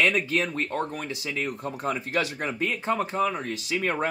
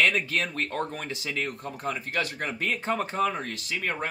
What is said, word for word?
And again, we are going to San Diego Comic-Con. If you guys are going to be at Comic-Con or you see me around,